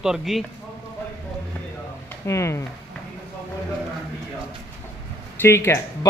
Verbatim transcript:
ਤੁਰ ਗਈ। ਹੂੰ ਠੀਕ ਹੈ।